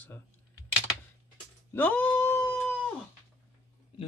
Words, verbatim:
No!